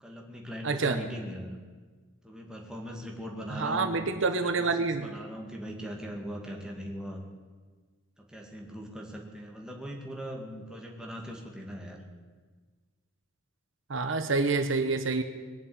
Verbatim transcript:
कल अपनी क्लाइंट के अच्छा। साथ मीटिंग है, तो मैं परफॉर्मेंस रिपोर्ट बना रहा हाँ, हूँ। मीटिंग तो अभी होने वाली स्टैटिस्टिक्स है। बना रहा हूँ कि भाई क्या क्या हुआ, क्या क्या नहीं हुआ, तो कैसे इम्प्रूव कर सकते हैं। मतलब वही पूरा प्रोजेक्ट बना के उसको देना है यार। हाँ, सही है, सही है, सही है।